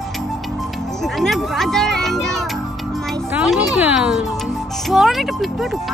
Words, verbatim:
And my brother and uh, my count again. Sure, make a picture.